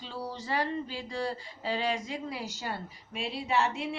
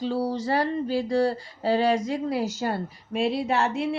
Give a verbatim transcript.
conclusion with uh, resignation. मेरी दादी ने